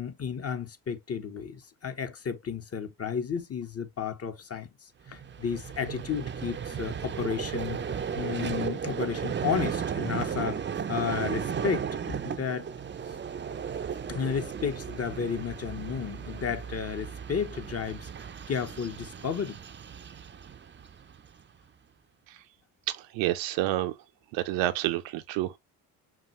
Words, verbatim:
in unexpected ways. Uh, accepting surprises is a part of science. This attitude keeps uh, operation mm, operation honest. NASA uh, respect that respects the very much unknown. That uh, respect drives careful discovery. Yes, um, that is absolutely true.